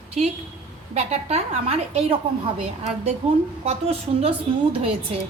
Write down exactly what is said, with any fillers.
ঠিক ব্যাটারটা আমার এই রকম হবে। আর দেখুন কত সুন্দর স্মুথ হয়েছে।